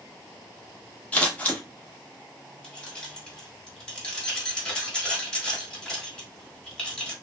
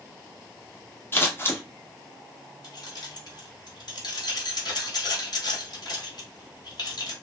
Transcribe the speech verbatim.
(no speech)